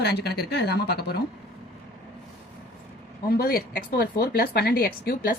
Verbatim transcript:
ஒரு அஞ்சு கணக்கு இருக்கு, அதுதான் பார்க்க போறோம். ஒன்பது எக்ஸ் பவர் ஃபோர் பிளஸ் பன்னெண்டு எக்ஸ் கியூப் பிளஸ்